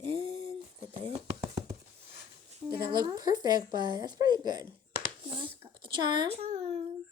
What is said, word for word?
And flip it. Yeah. Doesn't look perfect, but that's pretty good. Put the charm. charm.